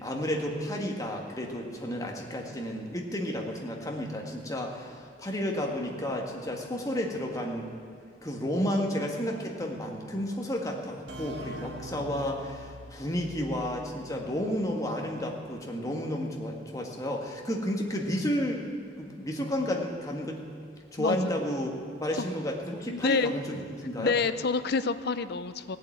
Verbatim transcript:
아무래도 파리가 그래도 저는 아직까지는 일 등이라고 생각합니다. 진짜 파리를 가보니까 진짜 소설에 들어간 그 로망, 제가 생각했던 만큼 소설 같았고, 그 역사와 분위기와 진짜 너무너무 아름답고 전 너무너무 좋아, 좋았어요. 그 굉장히 그 미술, 미술관 가는, 가는 거 좋아한다고 말하신 것 같은데 혹시 파리 가본 적 있으신가요? 네, 저도 그래서 파리 너무 좋아.